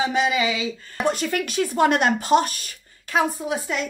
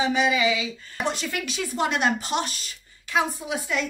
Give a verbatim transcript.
Germany. But she thinks she's one of them posh council estate